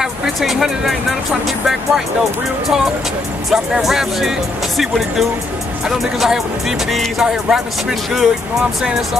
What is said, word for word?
fifteen hundred ain't nothing. I'm trying to get back right though. Real talk. Drop that rap shit. See what it do. I know niggas out here with the D V Ds out here rapping, spitting good. You know what I'm saying? That's all.